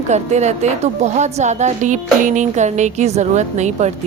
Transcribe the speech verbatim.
करते रहते हैं तो बहुत ज़्यादा डीप क्लीनिंग करने की ज़रूरत नहीं पड़ती।